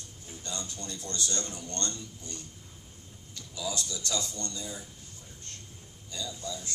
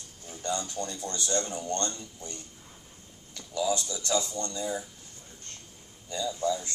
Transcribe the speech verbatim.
we were down twenty-four to seven and one. We lost a tough one there. Yeah, Byers.